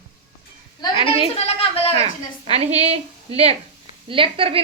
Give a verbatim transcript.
आणि ही आणि ही leg leg तर